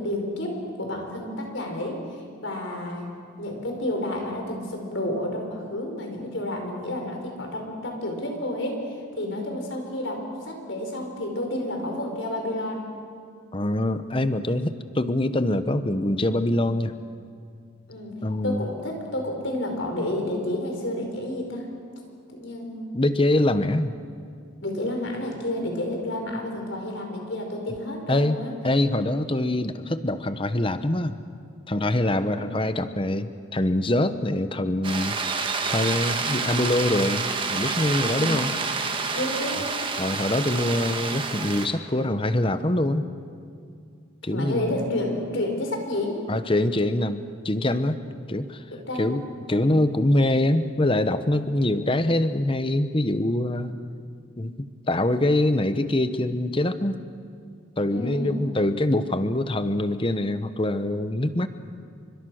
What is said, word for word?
tiền kiếp của bản thân tác giả đấy, và những cái triều đại mà đã từng sụp đổ ở trong quá khứ, và những cái triều đại mình nghĩ là nó chỉ có trong trong tiểu thuyết thôi ấy. Thì nói chung sau khi đọc sách để xong thì tôi tin là có vườn keo Babylon. Ờ, ai mà tôi thích, tôi cũng nghĩ tin là có vườn vườn treo Babylon nha. Ừ. Um, tôi cũng thích, tôi cũng tin là có để để chế ngày xưa, để chế gì ta? Tự nhiên Đế chế La Mã. để chế La Mã này kia, để chế được La Mã và thần thoại Hy Lạp này kia là tôi tin hết Ê, luôn á. ê, hồi đó tôi đã thích đọc thần thoại Hy Lạp lắm á. Thần thoại Hy Lạp và thần thoại Ai Cập này, thần Zeus này, thần thần Apollo rồi, biết như đó đúng không? Hồi, hồi đó tôi mua rất nhiều sách của thần thoại Hy Lạp lắm luôn á. Kiểu Mà như như vậy là truyện truyện cái sách gì? à, chuyện chuyện nằm chuyện tranh á, kiểu Truyện tranh. kiểu kiểu nó cũng mê á, với lại đọc nó cũng nhiều cái thấy nó cũng hay, ví dụ ờ, tạo ra cái này cái kia trên trái đất á, từ Ừ. cái từ cái bộ phận của thần rồi này kia này, hoặc là nước mắt